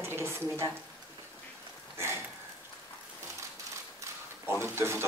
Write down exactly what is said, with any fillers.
드리겠습니다. 네. 어느 때보다